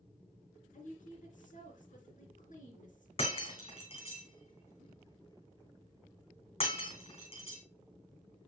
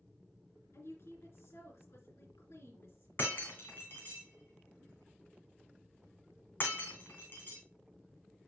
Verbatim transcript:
And you keep it so explicitly clean, Miss